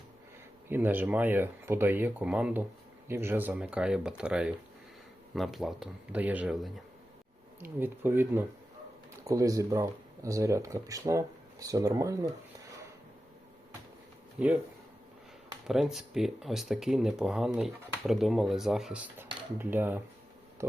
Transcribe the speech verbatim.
і нажимає, подає команду і вже замикає батарею на плату, дає живлення. Відповідно, коли зібрав, зарядка пішла, все нормально. І, в принципі, ось такий непоганий придумали захист для